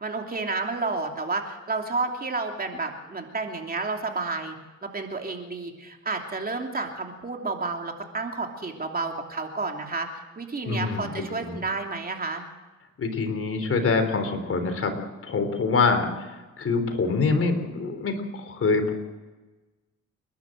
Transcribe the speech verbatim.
มันโอเคนะ มันหล่อ แต่ว่าเราชอบที่เราเป็นแบบ เหมือนแต่งอย่างเงี้ย เราสบาย เราเป็นตัวเองดี อาจจะเริ่มจากคำพูดเบา ๆ แล้วก็ตั้งขอบเขตเบา ๆ กับเขาก่อนนะคะ วิธีเนี้ยพอจะช่วยคุณได้ไหมอะคะ? วิธีนี้ช่วยได้พอสมควรนะครับ เพราะ เพราะว่าคือผมเนี่ยไม่ ไม่เคย